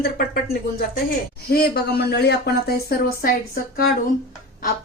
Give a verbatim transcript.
तर पटपट निघून जातं हे हे बघा मंडळी. आपण आता हे सर्व साईडचं काढून